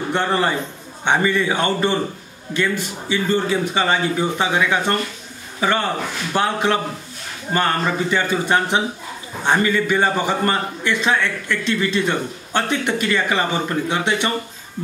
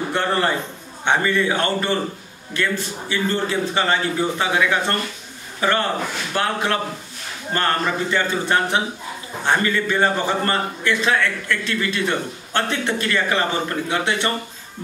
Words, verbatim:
गर्नलाई हामीले outdoor games indoor गेम्सका लागि व्यवस्था गरेका छौं र बाल क्लबमा हाम्रा विद्यार्थीहरू जान्छन्। हामीले बेला बखतमा एक्स्ट्रा एक्टिभिटिजहरू अतिरिक्त क्रियाकलापहरू पनि गर्दैछौं।